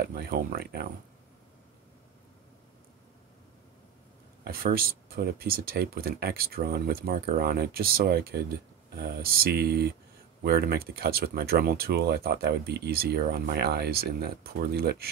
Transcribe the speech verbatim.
at my home right now. I first put a piece of tape with an X drawn with marker on it just so I could uh, see where to make the cuts with my Dremel tool. I thought that would be easier on my eyes in that poorly lit